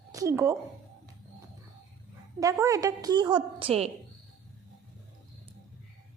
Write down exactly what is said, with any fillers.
কি গো, দেখো এটা কি হচ্ছে?